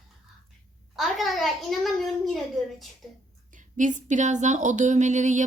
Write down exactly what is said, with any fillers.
Arkadaşlar inanamıyorum, yine dövme çıktı. Biz birazdan o dövmeleri